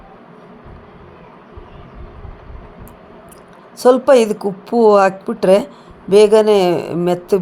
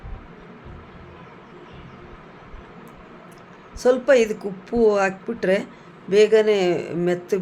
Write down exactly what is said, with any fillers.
ಸ್ವಲ್ಪ ಇದಕ್ಕೆ ಉಪ್ಪು ಹಾಕ್ಬಿಟ್ರೆ ಬೇಗನೆ ಮೆತ್ತ